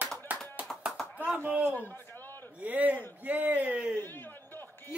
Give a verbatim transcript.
¡Vamos! ¡Bien, bien!